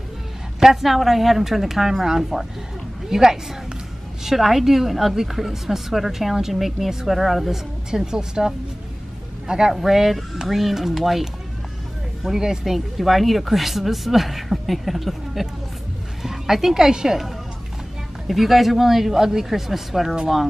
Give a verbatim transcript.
That's not what I had him turn the camera on for. You guys, should I do an ugly Christmas sweater challenge and make me a sweater out of this tinsel stuff? I got red, green, and white. What do you guys think? Do I need a Christmas sweater made out of this? I think I should. If you guys are willing to do ugly Christmas sweater along.